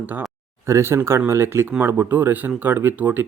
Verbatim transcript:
ಅಂತ ration card ಮೇಲೆ click ಮಾಡಿಬಿಟ್ಟು ration card with O T